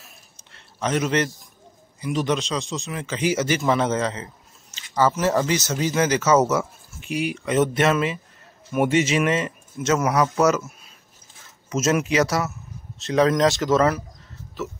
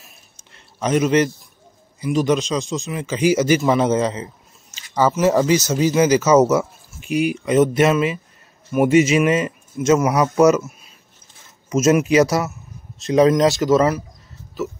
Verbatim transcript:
आयुर्वेद हिंदू धर्मशास्त्रों में कहीं अधिक माना गया है। आपने अभी सभी ने देखा होगा कि अयोध्या में मोदी जी ने जब वहाँ पर पूजन किया था शिलान्यास के दौरान, तो